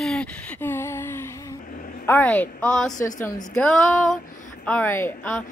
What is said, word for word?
Alright, all systems go. Alright, uh,